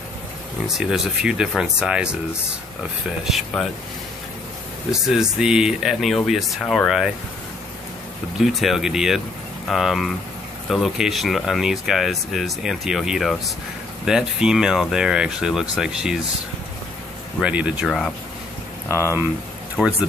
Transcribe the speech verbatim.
You can see there's a few different sizes of fish, but this is the Atniobius toweri, the blue-tail gadiid. Um, the location on these guys is Antiochitos. That female there actually looks like she's ready to drop. Um, towards the